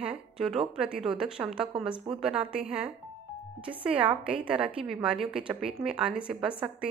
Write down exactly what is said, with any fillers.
हैं जो रोग प्रतिरोधक क्षमता को मजबूत बनाते हैं, जिससे आप कई तरह की बीमारियों के चपेट में आने से बच सकते हैं।